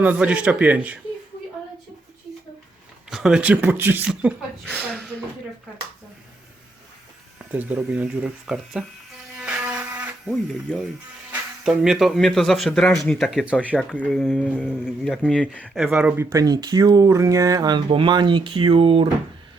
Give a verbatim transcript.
na dwadzieścia pięć. Fuj, ale cię pocisnął. Ale cię pocisnął. Chodź, chodź, będzie dziurę w kartce. To jest do robienia dziurek w kartce? Oj, oj, oj. To mnie, to, mnie to zawsze drażni takie coś, jak, yy, jak mi Ewa robi pedicure, nie? Albo manicure.